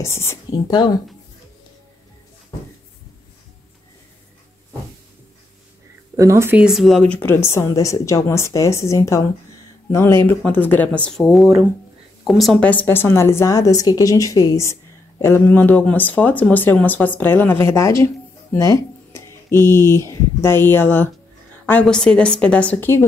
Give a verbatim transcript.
Então, eu não fiz vlog de produção dessa, de algumas peças, então não lembro quantas gramas foram. Como são peças personalizadas, o que, que a gente fez? Ela me mandou algumas fotos, eu mostrei algumas fotos pra ela, na verdade, né? E daí ela... Ah, eu gostei desse pedaço aqui,